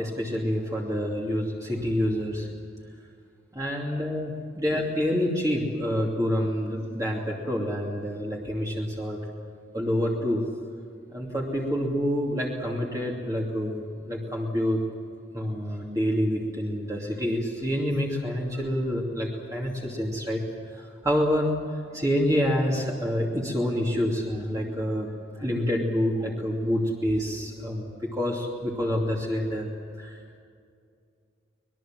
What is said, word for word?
especially for the use, city users. And uh, they are clearly cheap uh, to run than petrol, and uh, like emissions are lower too. And for people who like commuted like uh, like compute uh, daily within the cities, C N G makes financial like financial sense, right? However, C N G has uh, its own issues, uh, like uh, limited boot like a boot space, uh, because because of the cylinder.